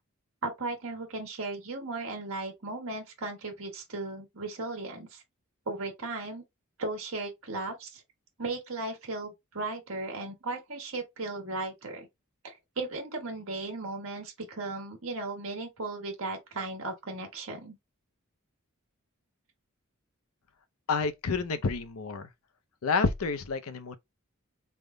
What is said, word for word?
A partner who can share humor and light moments contributes to resilience. Over time, those shared laughs make life feel brighter and partnership feel lighter. Even the mundane moments become, you know, meaningful with that kind of connection. I couldn't agree more. Laughter is like an emo-